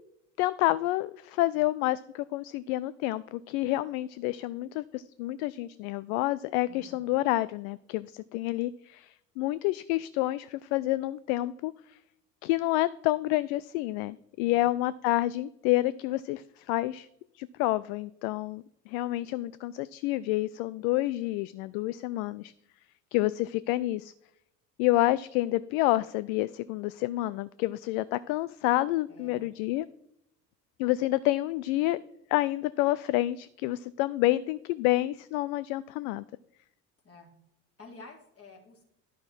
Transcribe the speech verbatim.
tentava fazer o máximo que eu conseguia no tempo. O que realmente deixa muita pesso muita gente nervosa é a questão do horário, né, porque você tem ali muitas questões para fazer num tempo que não é tão grande assim, né, e é uma tarde inteira que você faz de prova, então realmente é muito cansativo. E aí são dois dias, né, duas semanas que você fica nisso. E eu acho que ainda é pior, sabia, a segunda semana, porque você já tá cansado do primeiro dia e você ainda tem um dia ainda pela frente que você também tem que ir bem, senão não adianta nada. É. Aliás, eh, os